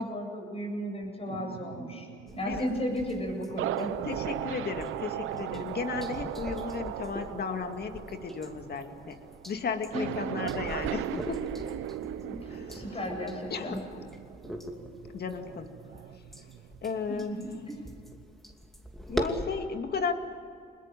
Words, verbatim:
Bu arada uyumlu ve mütevazı olmuş. Yani evet. Seni tebrik ederim bu konuda. Teşekkür ederim, teşekkür ederim. Genelde hep uyumlu ve mütevazı davranmaya dikkat ediyorum özellikle. Dışarıdaki mekanlarda yani. Süper gerçekten. Canımsın. Ee, ya şey, bu kadar